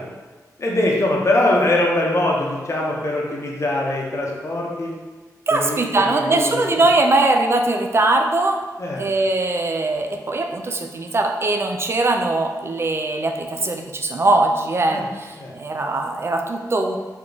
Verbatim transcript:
E beh, insomma, però era un bel modo, diciamo, per ottimizzare i trasporti. Caspita, non, nessuno di noi è mai arrivato in ritardo eh. e, e poi appunto si ottimizzava e non c'erano le, le applicazioni che ci sono oggi, eh. Eh. Era, era tutto